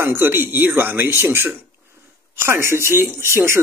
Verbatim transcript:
各地以阮为姓氏。汉时期姓氏